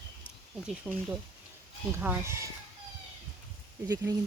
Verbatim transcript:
এই যে সুন্দর ঘাস, যেখানে